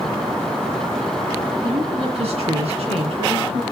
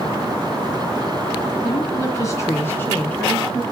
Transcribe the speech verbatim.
Look, this tree has changed.